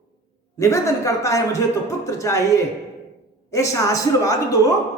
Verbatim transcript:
निवेदन करता है, मुझे तो पुत्र चाहिए, ऐसा आशीर्वाद दो